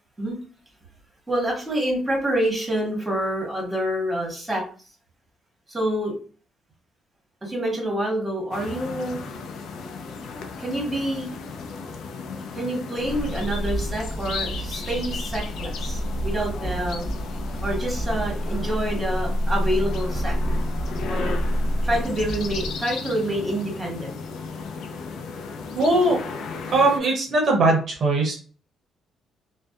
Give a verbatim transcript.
Mhm. Well, actually, in preparation for other uh, sects, so as you mentioned a while ago, are you can you be can you play with another sect or stay sectless without the or just uh, enjoy the available sect or try to be remain try to remain independent? Oh, um, it's not a bad choice.